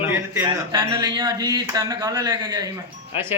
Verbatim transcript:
ਤਿੰਨ ਤਿੰਨ ਲਈਆਂ ਜੀ, ਤਿੰਨ ਕੱਲ ਲੈ ਕੇ ਗਿਆ ਸੀ ਮੈਂ। ਅੱਛਾ